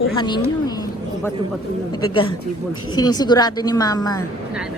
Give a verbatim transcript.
Kuha ninyo eh. Bato-bato yung Nagaga. Sinisigurado ni Mama.